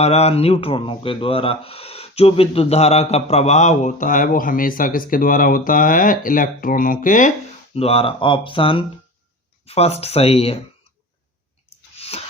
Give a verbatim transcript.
द्वारा, न्यूट्रॉनों के द्वारा। जो विद्युत धारा का प्रवाह होता है वो हमेशा किसके द्वारा होता है? इलेक्ट्रॉनों के द्वारा। ऑप्शन फर्स्ट सही है।